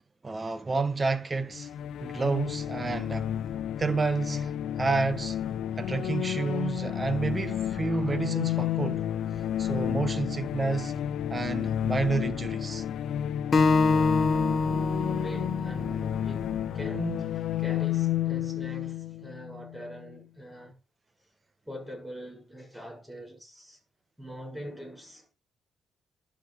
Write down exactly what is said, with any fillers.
Uh, warm jackets, gloves, and uh, thermals, hats, uh, trekking shoes, and maybe few medicines for cold. So motion sickness and minor injuries. Great, and we can carry s- uh, snacks, uh, water, and uh, portable uh, chargers. Mountain trips